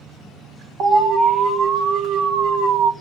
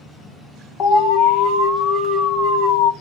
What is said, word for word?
(no speech)